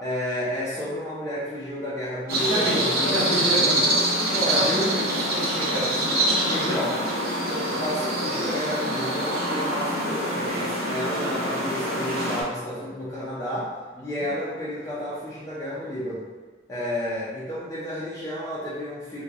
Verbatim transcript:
É, é sobre uma mulher que fugiu da guerra do Vietnã. No Canadá, e era no período que ela estava fugindo da guerra no Líbano. É, então, devido à religião, ela teve um filho